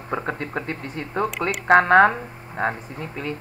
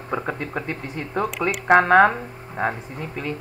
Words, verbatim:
berkedip-kedip di situ, klik kanan. Nah, di sini pilih